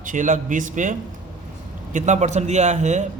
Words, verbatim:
छः लाख बीस पे कितना परसेंट दिया है